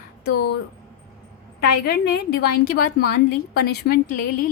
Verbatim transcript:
तो टाइगर ने डिवाइन की बात मान ली, पनिशमेंट ले ली।